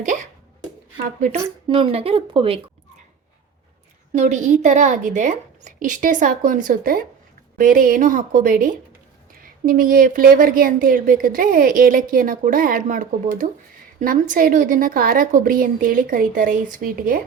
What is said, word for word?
ಹಾಗೆ ಹಾಕ್ಬಿಟ್ಟು ನುಣ್ಣಗೆ ರುಬ್ಕೋಬೇಕು. ನೋಡಿ ಈ ಥರ ಆಗಿದೆ. ಇಷ್ಟೇ ಸಾಕು ಅನಿಸುತ್ತೆ, ಬೇರೆ ಏನೂ ಹಾಕ್ಕೋಬೇಡಿ. ನಿಮಗೆ ಫ್ಲೇವರ್ಗೆ ಅಂತ ಹೇಳಬೇಕಾದ್ರೆ ಏಲಕ್ಕಿಯನ್ನು ಕೂಡ ಆ್ಯಡ್ ಮಾಡ್ಕೋಬೋದು. ನಮ್ಮ ಸೈಡು ಇದನ್ನು ಖಾರ ಕೊಬ್ಬರಿ ಅಂತೇಳಿ ಕರೀತಾರೆ ಈ ಸ್ವೀಟ್ಗೆ.